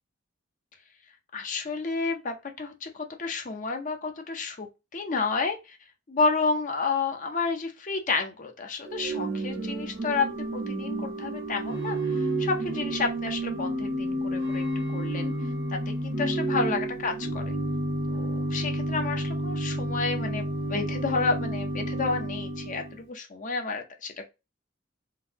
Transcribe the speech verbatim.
আসলে ব্যাপারটা হচ্ছে কতটা সময় বা কতটা শক্তি নয়, বরং আ আমার এই যে ফ্রি টাইম গুলোতে আসলে তো শখের জিনিস তো আর আপনি প্রতিদিন করতে হবে তেমন না। শখের জিনিস আপনি আসলে বন্ধের দিন করে, করে একটু করলেন। তাতে কিন্তু আসলে ভালো লাগাটা কাজ করে। তো সেক্ষেত্রে আমার আসলে কোনো সময় মানে বেঁধে ধরা মানে বেঁধে দেওয়া নেই যে এতটুকু সময় আমার তা সেটা